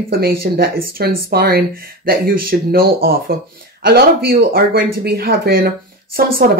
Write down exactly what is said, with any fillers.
information that is transpiring that you should know of. A lot of you are going to be having some sort of